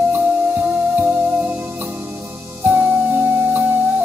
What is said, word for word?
(no speech)